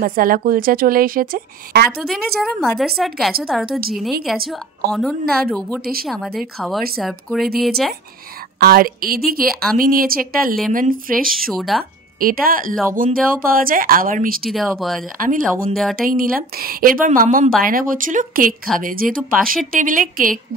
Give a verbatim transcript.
মশলা কুলচা চলে এসেছে। এতদিনে যারা মাদারসাট গেছো তারা তো জেনেই গেছো অনন্যা রোবট এসে আমাদের খাবার সার্ভ করে দিয়ে যায়। আর এদিকে আমি নিয়েছি একটা লেমন ফ্রেশ সোডা, এটা লবণ দেওয়াও পাওয়া যায় আবার মিষ্টি দেওয়াও পাওয়া যায়, আমি লবণ দেওয়াটাই নিলাম। এরপর মাম্মাম বায়না করছিল কেক খাবে, যেহেতু পাশের টেবিলে কেক